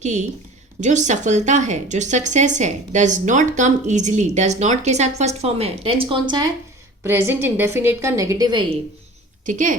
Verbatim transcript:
कि जो सफलता है, जो सक्सेस है, does not come easily. Does not के साथ फर्स्ट फॉर्म है, टेंस कौन सा है, प्रेजेंट इंडेफिनिट का नेगेटिव है ये, ठीक है।